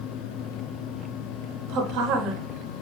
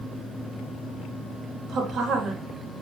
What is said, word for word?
Papa.